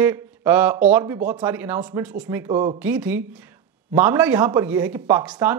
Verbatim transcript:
और भी बहुत सारी अनाउंसमेंट्स उसमें की थी। मामला यहां पर यह है कि पाकिस्तान